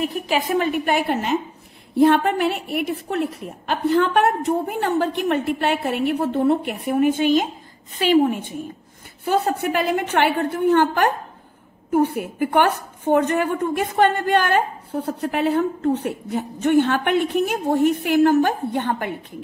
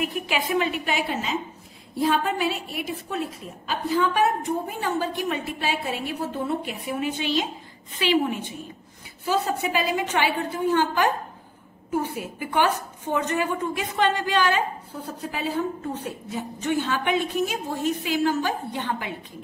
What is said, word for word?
देखिए कैसे मल्टीप्लाई करना है। यहाँ पर मैंने एट इसको लिख लिया। अब यहाँ पर आप जो भी नंबर की मल्टीप्लाई करेंगे वो दोनों कैसे होने चाहिए, सेम होने चाहिए। सो so, सबसे पहले मैं ट्राई करती हूँ यहाँ पर टू से, बिकॉज फोर जो है वो टू के स्क्वायर में भी आ रहा है। सो so, सबसे पहले हम टू से जो यहाँ पर लिखेंगे वही सेम नंबर यहाँ पर लिखेंगे।